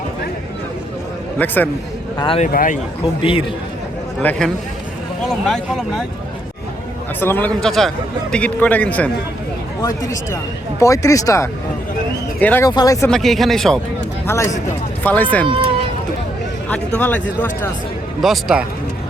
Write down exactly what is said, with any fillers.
লেখছেন? আরে ভাই খুব ভিড়। লেখেন। কলম নাই, কলম নাই। আসসালামু আলাইকুম চাচা, টিকিট কয়টা কিনছেন? পঁয়ত্রিশটা। পঁয়ত্রিশটা? এর আগেও ফালাইছেন নাকি এখানেই সব? ফালাইছি তো। ফালাইছেন? আগে তো ফালাইছি দশটা আছে। দশটা?